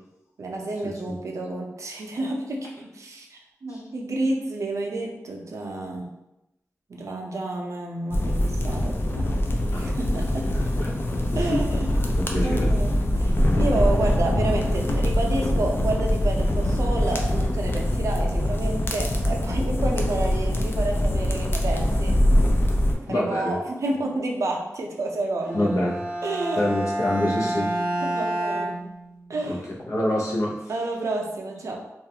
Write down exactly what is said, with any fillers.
Me la Sì, segno sì. subito, considera, perché i Grizzly, l'hai detto già, già, già mi ha fissato. Fa piacere. Io, guarda, veramente ribadisco, guardati bene il tuo Soul, non te ne pensirai sicuramente, e poi, e poi mi farai, mi farai sapere che ne pensi. Va Faremo, bene, faremo un dibattito, secondo va me. bene. È uno scambio, sì, sì. Va bene. Ok, alla prossima. Alla prossima, ciao.